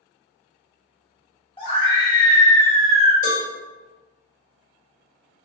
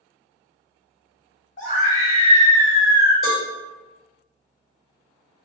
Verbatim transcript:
(no speech)